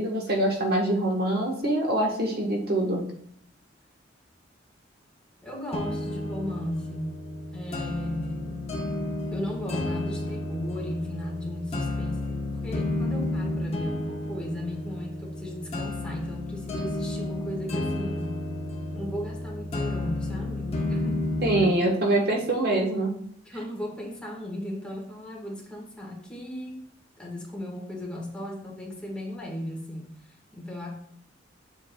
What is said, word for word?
Você gosta mais de romance ou assiste de tudo? Eu gosto de romance. É, eu não gosto nada de terror, enfim, nada de muito suspense. Porque quando eu paro pra ver alguma coisa, é meio que um momento que eu preciso descansar. Então eu preciso assistir uma coisa que assim, não vou gastar muito neurônio, sabe? Sim, eu também penso o mesmo. Que eu não vou pensar muito. Então eu falo, ah, eu vou descansar aqui. Às vezes comer uma coisa gostosa, então tem que ser bem leve, assim. Então eu